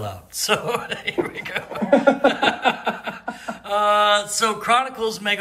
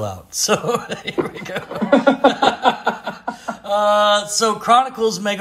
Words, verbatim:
out. So here we go. uh, so Chronicles Mega